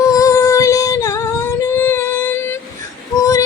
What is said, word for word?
போல நானும் ஒரு